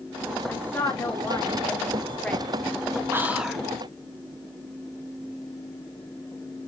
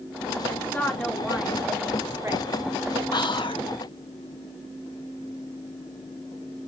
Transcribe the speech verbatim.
I saw no wine. Red.